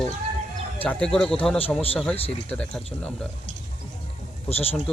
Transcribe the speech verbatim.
যাতে করে কোথাও না সমস্যা হয় সেই দিকটা দেখার জন্য আমরা প্রশাসনকে